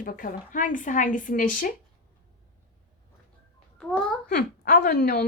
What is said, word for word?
Bakalım hangisi hangisinin eşi? Bu. Hı, al önüne onu.